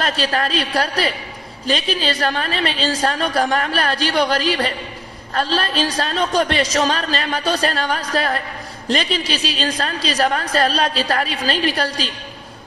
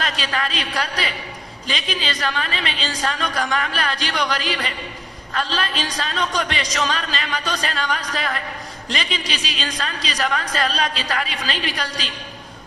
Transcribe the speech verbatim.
की तारीफ करते, लेकिन इस ज़माने में इंसानों का मामला अजीब व गरीब है। अल्लाह इंसानों को बेशुमार नेमतों से नवाजता है, लेकिन किसी इंसान की ज़बान से अल्लाह की तारीफ नहीं निकलती।